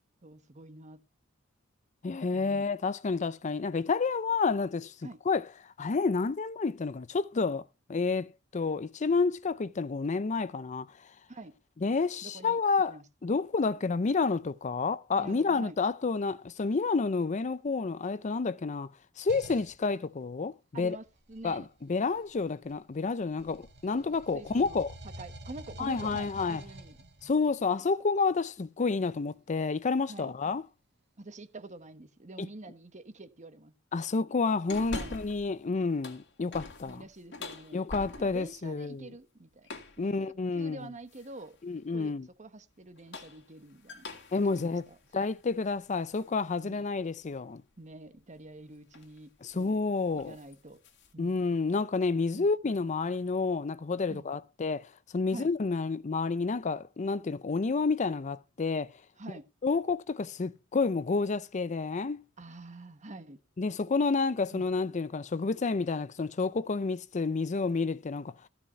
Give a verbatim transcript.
そう、すごいなって思います。へえ、確かに確かに。なんかイタリアは、なんてすっはい。ごい、あれ、何年前に行ったのかなちょっと、えーっと、一番近く行ったのごねんまえかな。はい。列車どこに行かれまは、した？どこだっけな、ミラノとか、あ、ミラノ、ミラノと、はい。あとな、そう、ミラノの上の方の、あれとなんだっけな、スイスに近いところ、ベ、ありますね。あ、ベラジオだっけな、ベラジオのなんか、なんとかこう、コスイスのモコ。境。コモコ、コはいモコ、はい。うはいはい。ん。そうそう、あそこが私すっごいいいなと思って、行かれましはい。た？私行ったことないんですよ。でもみんないに行け、行けって言われます。あそこは本当に、うん、よかっすごいらた。しいですよよね。なんかかったです。電車で行けるみたいな。うん、特急ではなうん、いけど、うん、そこで、うん。そこで走ってる電車で行けるみたいなえ、もう絶言ってました。対行ってください。そこは外れないですよ。ね、イタリアいるうちに行かそないと。うう。うん、ん、なんかね、湖の周りのなんかホテルとかあって、そのはい。湖の周りになんか、なんていうのか、お庭みたいなのがあって、はい。彫刻とかすっごいもうゴージャス系で、ああ、はい。で、そこのなんか、そのなんていうのかな、植物園みたいなその彫刻を見つつ水を見るってなんか、